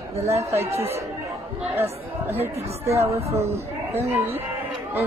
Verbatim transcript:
The life I choose, as I have to stay away from family.